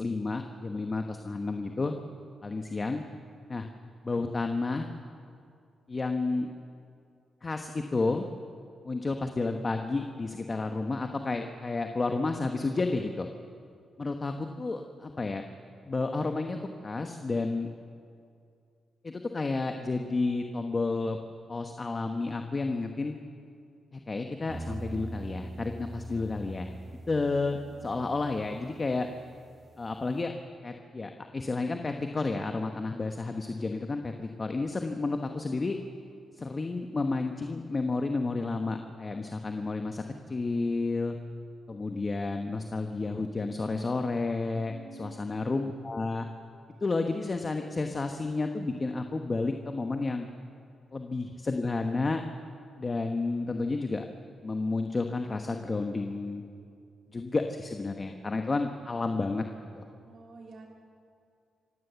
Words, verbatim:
lima, jam lima atau setengah enam gitu, paling siang. Nah, bau tanah yang khas itu muncul pas jalan pagi di sekitaran rumah atau kayak kayak keluar rumah sehabis hujan deh gitu. Menurut aku tuh apa ya, bau aromanya tuh khas dan itu tuh kayak jadi tombol pause alami aku yang ngingetin, eh kayaknya kita santai dulu kali ya, tarik nafas dulu kali ya. Itu seolah-olah ya, jadi kayak uh, apalagi ya, pet, ya istilahnya kan petrikor ya, aroma tanah basah habis hujan itu kan petrikor. Ini sering menurut aku sendiri sering memancing memori-memori lama, kayak misalkan memori masa kecil, kemudian nostalgia hujan sore-sore, suasana rumah. Itu loh, jadi sensasi, sensasinya tuh bikin aku balik ke momen yang lebih sederhana dan tentunya juga memunculkan rasa grounding juga sih sebenarnya, karena itu kan alam banget. Oh ya,